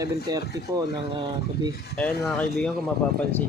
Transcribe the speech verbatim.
seven thirty po ng uh, gabi. Ayan mga kaibigan, kung mapapansin